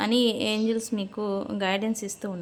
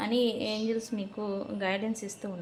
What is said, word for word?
అని ఏంజల్స్ మీకు గైడెన్స్ ఇస్తూ ఉన్నారు.